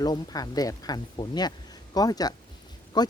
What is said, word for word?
ลมผ่านแดดผ่านฝนเนี่ยก็จะก็